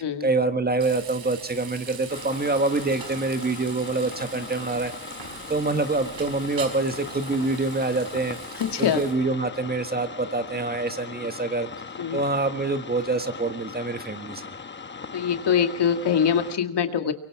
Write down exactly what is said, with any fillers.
हुँ, हुँ। कई बार मैं लाइव आ जाता हूँ तो अच्छे कमेंट करते हैं, तो मम्मी-पापा भी देखते हैं मेरे वीडियो को मतलब अच्छा कंटेंट बना रहा है। तो मतलब अब तो मम्मी-पापा जैसे खुद भी वीडियो में आ जाते हैं, खुद अच्छा। भी वीडियो बनाते हैं मेरे साथ, बताते हैं हाँ, ऐसा नहीं ऐसा कर। तो हुँ। हाँ, अब मुझे बहुत ज़्यादा सपोर्ट मिलता है मेरी फैमिली से। तो ये तो एक कहेंगे हम अचीवमेंट हो गई।